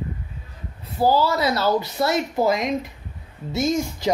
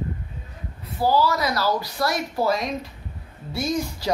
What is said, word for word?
For an outside point, these